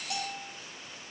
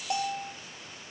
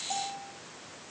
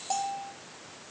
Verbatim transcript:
(no speech)